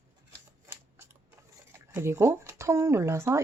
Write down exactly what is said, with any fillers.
그리고 통 눌러서